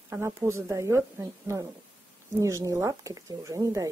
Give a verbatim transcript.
Она пузо дает, но нижние лапки, где уже не дает.